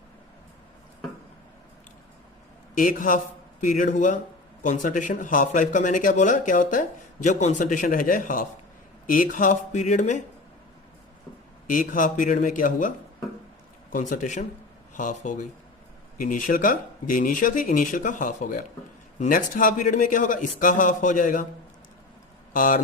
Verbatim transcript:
एक half period हुआ concentration, half life का मैंने क्या बोला, क्या होता है जब कंसंट्रेशन रह जाए हाफ। एक हाफ पीरियड में एक हाफ पीरियड में क्या हुआ, कंसंट्रेशन हाफ हो गई। इनिशियल का जो इनिशियल थी इनिशियल का हाफ हो गया। नेक्स्ट हाफ पीरियड में क्या होगा, इसका हाफ हो जाएगा। आर